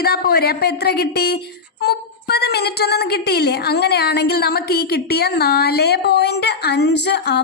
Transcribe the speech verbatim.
ചെയ്താൽ പോരെ. അപ്പം എത്ര കിട്ടി? മുപ്പത് മിനിറ്റ് ഒന്നും കിട്ടിയില്ലേ? അങ്ങനെയാണെങ്കിൽ നമുക്ക് ഈ കിട്ടിയ നാല് പോയിന്റ് അഞ്ച്